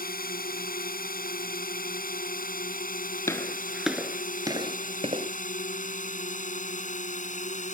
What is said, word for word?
(no speech)